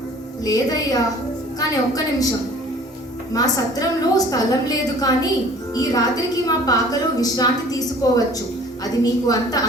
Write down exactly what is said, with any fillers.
లేదయ్యా, కానీ ఒక్క నిమిషం. మా సత్రంలో స్థలం లేదు, కానీ ఈ రాత్రికి మా పాకలో విశ్రాంతి తీసుకోవచ్చు. అది మీకు అంత